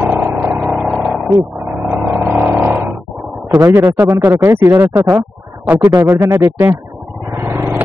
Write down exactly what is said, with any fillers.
तो भाई ये रास्ता बंद कर रखा है, सीधा रास्ता था, अब की डाइवर्जन है, देखते हैं